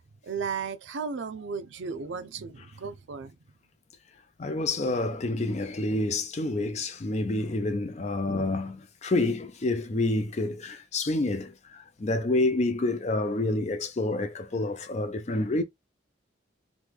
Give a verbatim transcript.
Like, how long would you want to go for? I was uh, thinking at least two weeks, maybe even uh, three, if we could swing it. That way, we could uh, really explore a couple of uh, different regions.